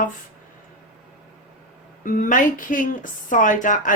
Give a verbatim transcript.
making cider